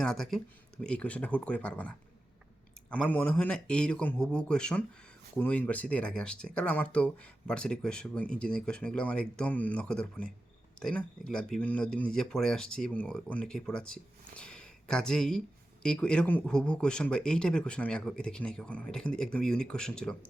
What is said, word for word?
না থাকে তুমি এই কোয়েশনটা হুট করে পারবা না। আমার মনে হয় না এইরকম হুবহু কোয়েশন কোনো ইউনিভার্সিটিতে এর আগে আসছে, কারণ আমার তো ভার্সিটি কোয়েশন এবং ইঞ্জিনিয়ারিং কোয়েশন এগুলো আমার একদম নখদর্পণে, তাই না? এগুলো বিভিন্ন দিন নিজে পড়ে আসছি এবং অনেকেই পড়াচ্ছি। কাজেই এই এরকম হুবহু কোয়েশন বা এই টাইপের কোয়েশন আমি আগে দেখি নাই কখনো। এটা কিন্তু একদম ইউনিক কোয়েশন ছিল।